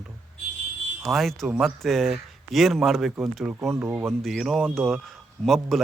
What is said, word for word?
ಆಯಿತು ಮತ್ತೆ ಏನು ಮಾಡಬೇಕು ಅಂತ ತಿಳ್ಕೊಂಡು ಒಂದು ಏನೋ ಒಂದು ಮಬ್ಬು